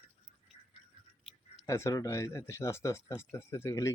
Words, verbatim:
তাছাড়া এত আস্তে আস্তে আস্তে আস্তে